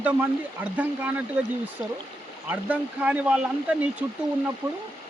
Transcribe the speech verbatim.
కొంతమంది అర్థం కానట్టుగా జీవిస్తారు. అర్థం కాని వాళ్ళంతా నీ చుట్టూ ఉన్నప్పుడు